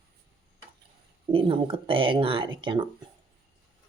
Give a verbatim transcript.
ഇനി നമുക്ക് തേങ്ങ അരയ്ക്കണം.